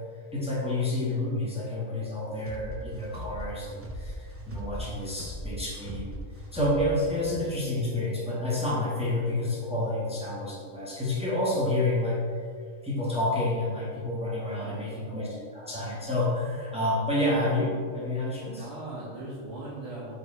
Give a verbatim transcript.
It's like what you see in the movies, like everybody's all there in their cars and you know watching this big screen. So it was it was an interesting experience, but that's not my favorite because the quality of the sound wasn't the best. Because you could also hearing like people talking and like people running around and making noises outside. So, uh, but yeah, have you have you had a chance?